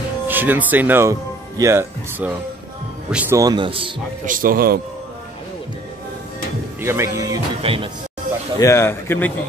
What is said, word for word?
She didn't say no yet, so we're still in this. There's still hope. You gotta make you YouTube famous. Yeah, it could make you